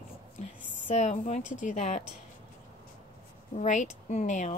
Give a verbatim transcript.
So I'm going to do that right now.